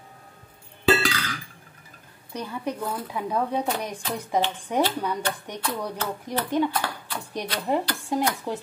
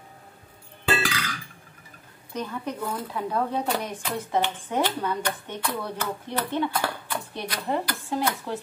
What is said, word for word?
तो यहाँ पे गोंद ठंडा हो गया, तो मैं इसको इस तरह से मान दस्ते की वो जो ओखली होती है ना, उसके जो है उससे मैं इसको